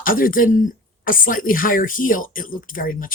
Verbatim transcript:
other than a slightly higher heel, it looked very much